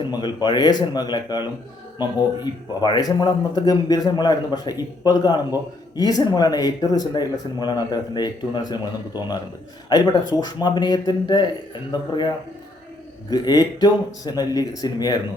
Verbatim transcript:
സിനിമകൾ പഴയ സിനിമകളെക്കാളും ഇപ്പോൾ പഴയ സിനിമകൾ അന്നത്തെ ഗംഭീര സിനിമകളായിരുന്നു. പക്ഷേ ഇപ്പോൾ അത് കാണുമ്പോൾ ഈ സിനിമകളാണ് ഏറ്റവും റീസെൻ്റ് ആയിട്ടുള്ള സിനിമകളാണ് അദ്ദേഹത്തിൻ്റെ ഏറ്റവും നല്ല സിനിമകൾ നമുക്ക് തോന്നാറുണ്ട്. അതിൽപ്പെട്ട സൂക്ഷ്മാഭിനയത്തിൻ്റെ എന്താ പറയുക ഏറ്റവും നല്ല സിനിമയായിരുന്നു